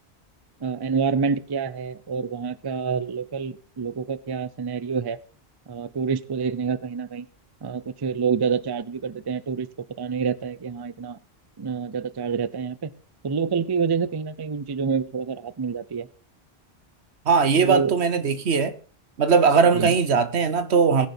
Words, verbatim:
Environment क्या है और वहाँ का लोकल लोगों का क्या सिनेरियो है। टूरिस्ट को देखने का कहीं ना कहीं अ, कुछ लोग ज़्यादा चार्ज भी कर देते हैं, टूरिस्ट को पता नहीं रहता है कि हाँ इतना ज़्यादा चार्ज रहता है यहाँ पे, तो लोकल की वजह से कहीं ना कहीं उन चीज़ों में भी थोड़ा सा राहत मिल जाती है। हाँ, ये बात तो तो मैंने देखी है। मतलब अगर हम जी। कहीं जाते हैं ना तो हम